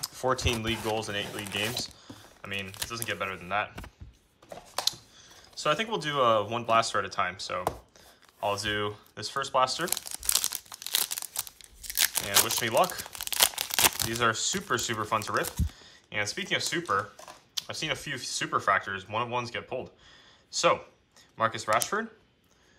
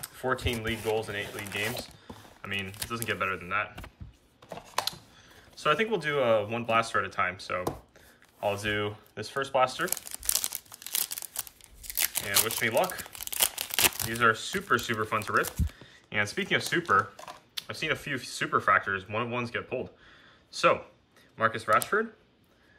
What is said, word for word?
fourteen league goals in eight league games. I mean, it doesn't get better than that. So I think we'll do uh, one blaster at a time. So I'll do this first blaster. And wish me luck. These are super, super fun to rip. And speaking of super, I've seen a few super fractors. One of ones get pulled. So, Marcus Rashford,